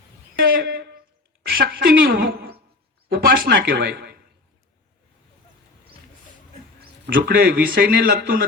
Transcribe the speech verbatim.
શક્તિની ઉપાસના કહેવાય. જોકે વિષયને લગતું નથી.